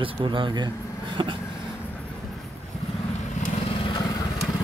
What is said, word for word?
School आ गया।